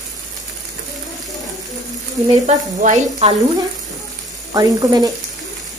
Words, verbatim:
ये मेरे पास बॉइल्ड आलू है और इनको मैंने